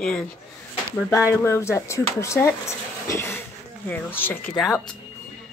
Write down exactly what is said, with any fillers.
And my battery level's at two percent. And let's check it out.